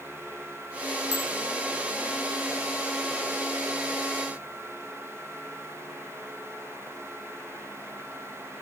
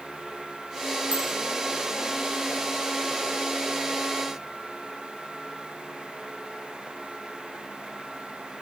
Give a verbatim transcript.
(no speech)